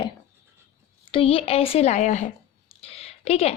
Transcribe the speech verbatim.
तो ये ऐसे लाया है, ठीक है।